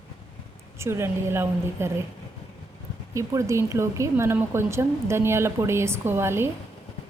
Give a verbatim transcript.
చూడండి ఎలా ఉంది కర్రీ. ఇప్పుడు దీంట్లోకి మనము కొంచెం ధనియాల పొడి వేసుకోవాలి.